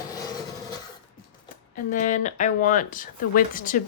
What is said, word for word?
And then I want the width to